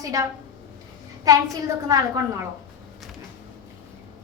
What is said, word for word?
Pencil ഇതൊക്കെ നാളെ കൊണ്ടോളോ.